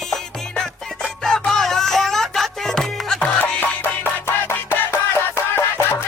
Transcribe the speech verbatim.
(no speech)